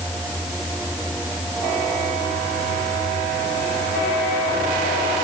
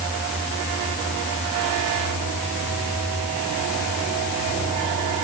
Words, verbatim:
(no speech)